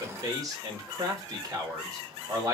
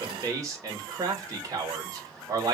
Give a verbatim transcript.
base and crafty cowards are like